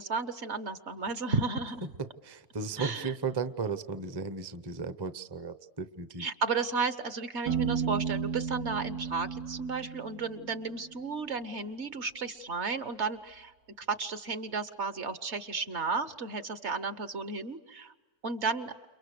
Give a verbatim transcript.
Das war 'n bisschen anders damals. Das ist auf jeden Fall dankbar, dass man diese Handys und diese App heutzutage hat, definitiv. Aber das heißt also, wie kann ich mir das vorstellen? Du bist dann da in Prag jetzt zum Beispiel und dann dann nimmst du dein Handy, du sprichst rein und dann quatscht das Handy das quasi auf Tschechisch nach. Du hältst das der anderen Person hin und dann